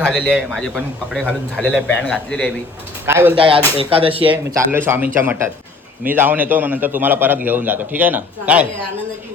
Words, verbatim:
झालेले आहे, माझे पण कपडे घालून झालेले आहे, पॅन्ट घातलेली आहे मी. काय बोलताय, आज एकादशी आहे, मी चाललोय स्वामींच्या मठात. मी जाऊन येतो, मग नंतर तुम्हाला परत घेऊन जातो, ठीक आहे ना? काय